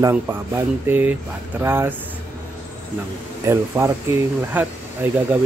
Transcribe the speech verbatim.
ng paabante, paatras, ng L parking, lahat ay gagawin